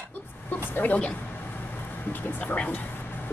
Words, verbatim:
Oops, oops, there we go again. I'm kicking stuff around.